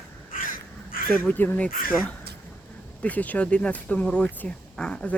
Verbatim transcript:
це будівництво в дві тисячі одинадцятому році, а